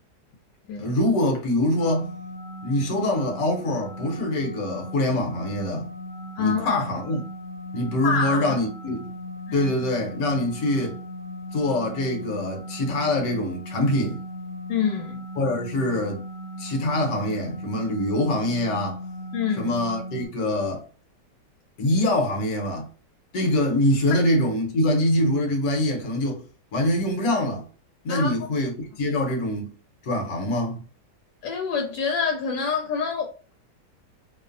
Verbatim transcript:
对呀，如果比如说你收到的 offer 不是这个互联网行业的，你跨啊，行了，你不是说让你去，对对对，让你去做这个其他的这种产品，嗯或者是其他的行业，什么旅游行业啊，什嗯么这个医药行业吧，这个你学的这种计算机技术的这个专业可能就完全用不上了，那你啊。会会接到这种转行吗？哎，我觉得可能可能